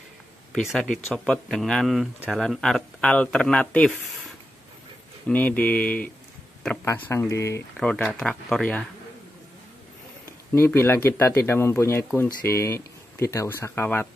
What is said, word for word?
bisa dicopot dengan jalan alternatif. Ini di terpasang di roda traktor ya. Ini bila kita tidak mempunyai kunci, tidak usah khawatir.